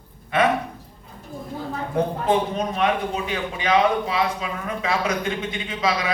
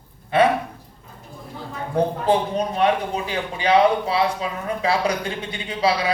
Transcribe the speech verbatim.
முப்பத்தி மூணு மார்க் போட்டு எப்படியாவது பாஸ் பண்ணணும், பேப்பரை திருப்பி திருப்பி பார்க்குறாங்க.